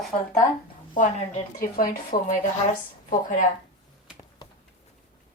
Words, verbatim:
Sultan one oh three point four megahertz Pokhara.